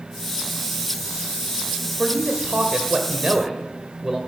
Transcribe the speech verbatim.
For he that talketh what he knoweth will